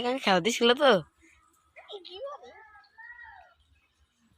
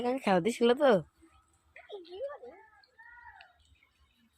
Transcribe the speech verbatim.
আমি খাওয়া দিয়েছিল তো